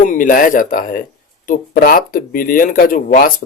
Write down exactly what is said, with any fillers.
मिलाया जाता है तो प्राप्त विलयन का जो वाष्प